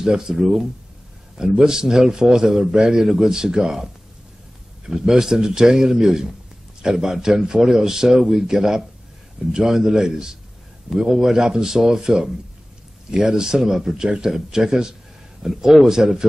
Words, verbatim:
left the room, and Winston held forth over brandy and a good cigar. It was most entertaining and amusing. At about ten forty or so, we'd get up and join the ladies. We all went up and saw a film. He had a cinema projector at Chequers, and always had a film